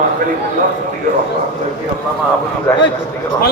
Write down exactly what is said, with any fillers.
Allah